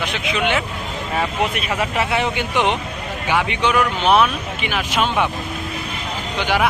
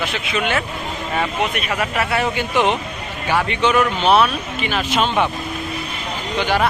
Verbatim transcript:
দর্শক শুনলেন পঁচিশ হাজার টাকায়ও কিন্তু গাভী গরুর মন কেনার সম্ভব। তো যারা